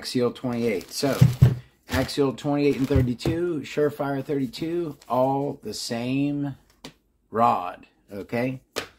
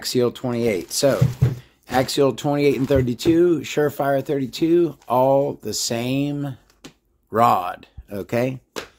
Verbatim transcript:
Axial twenty-eight. So axial twenty-eight and thirty-two, Surefire thirty-two, all the same rod, okay?